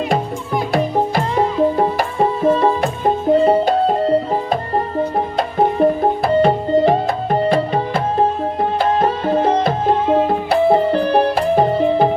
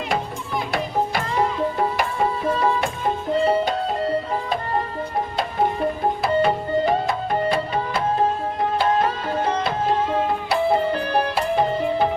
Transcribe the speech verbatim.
(no speech)